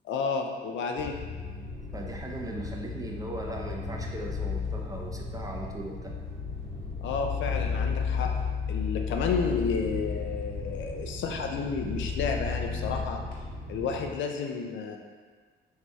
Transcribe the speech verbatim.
آه، وبعدين؟ فدي حاجة من اللي خلّتني اللي هو لأ ما ينفعش كده، لازم أبطّلها وسِبتها على طول وبتاع. آه فعلًا عندك حق، ال كمان آه، الصحة دي م مش لعبة يعني بصراحة، الواحد لازم